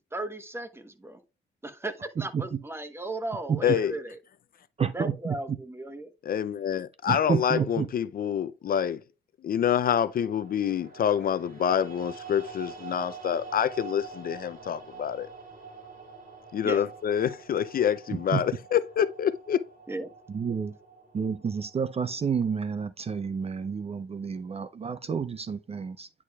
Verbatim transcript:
thirty seconds, bro. And I was like, hold on, wait hey. a minute. That sounds familiar. Hey man, I don't like when people like, you know how people be talking about the Bible and scriptures nonstop. I can listen to him talk about it. You know yeah. what I'm saying? Like he actually about it. yeah. yeah. Because the stuff I seen, man, I tell you, man, you won't believe. I, I told you some things.